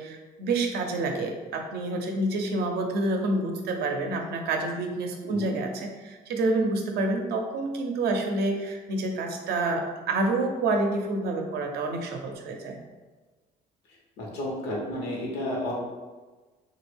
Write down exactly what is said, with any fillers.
বেশ কাজে লাগে। আপনি হচ্ছে নিজের সীমাবদ্ধতা যখন বুঝতে পারবেন, আপনার কাজের উইকনেস কোন হুম, জায়গায় আছে, সেটা যখন বুঝতে পারবেন, তখন কিন্তু আসলে নিজের কাজটা আরো কোয়ালিটিফুল ভাবে করাটা অনেক সহজ হয়ে যায়। বাহ! চমৎকার। মানে এটা